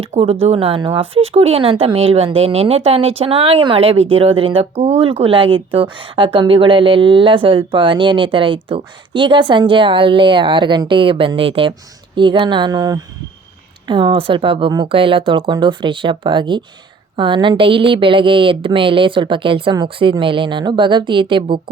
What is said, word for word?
ಕುಡಿದು ನಾನು ಆ ಫ್ರೆಶ್ ಕುಡಿಯೋಣ ಅಂತ ಮೇಲೆ ಬಂದೆ. ನೆನ್ನೆ ತಾನೇ ಚೆನ್ನಾಗಿ ಮಳೆ ಬಿದ್ದಿರೋದ್ರಿಂದ ಕೂಲ್ ಕೂಲಾಗಿತ್ತು. ಆ ಕಂಬಿಗಳಲ್ಲೆಲ್ಲ ಸ್ವಲ್ಪ ಹನಿ ಹನಿ ಥರ ಇತ್ತು. ಈಗ ಸಂಜೆ ಅಲ್ಲೇ ಆರು ಗಂಟೆಗೆ ಬಂದೈತೆ. ಈಗ ನಾನು ಸ್ವಲ್ಪ ಮುಖ ಎಲ್ಲ ತೊಳ್ಕೊಂಡು ಫ್ರೆಶ್ ಅಪ್ ಆಗಿ ನಾನು ಡೈಲಿ ಬೆಳಗ್ಗೆ ಎದ್ದ ಮೇಲೆ ಸ್ವಲ್ಪ ಕೆಲಸ ಮುಗಿಸಿದ ಮೇಲೆ ನಾನು ಭಗವದ್ಗೀತೆ ಬುಕ್